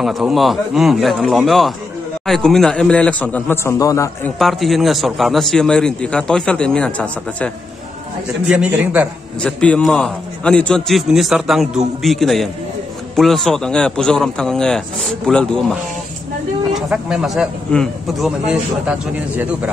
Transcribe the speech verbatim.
nga thoma um le han lomyo ai kumina M L A election kan mat sondo na eng party hin nga sarkar na C M I rin ti kha toifel ten min an cha sak che Z P M ring ber Z P M ma ani chon chief minister tang du bi ki na yen pulal so tang nga puzoram thang nga pulal du ma sak me ma sa pu du ma ni ta choni je du